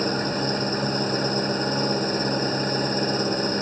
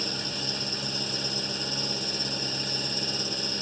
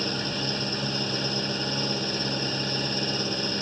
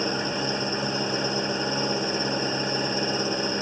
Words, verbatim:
(no speech)